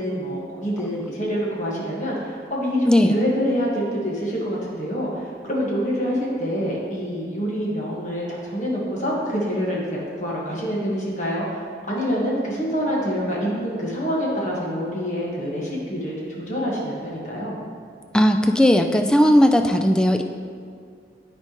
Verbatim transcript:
뭐 이든 이 재료를 구하시려면 어 미리 좀 네. 계획을 해야 될 때도 있으실 것 같은데요. 그러면 요리를 하실 때 이 요리명을 다 정해 놓고서 그 재료를 이제 구하러 가시는 편이신가요? 아니면은 그 신선한 재료가 있는 그 상황에 따라서 요리의 그 레시피를 좀 조절하시는 편인가요? 아 그게 약간 상황마다 다른데요. 이